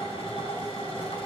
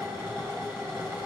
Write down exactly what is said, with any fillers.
(no speech)